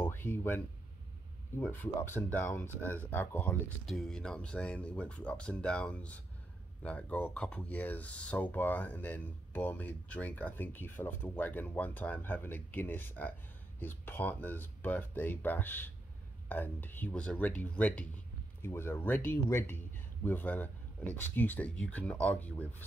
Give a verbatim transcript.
he went he went through ups and downs, as alcoholics do, you know what I'm saying? He went through ups and downs, like go a couple years sober, and then boom, he'd drink. I think he fell off the wagon one time having a Guinness at his partner's birthday bash, and he was already ready. He was already ready with a, an excuse that you couldn't argue with.